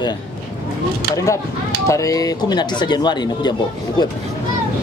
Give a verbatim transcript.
Yeah. Tarehe ngapi? Tarehe kumi na tisa Januari imekuja Mbogo. Ukwepo?